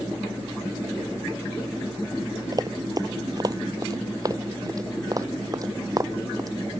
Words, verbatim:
(no speech)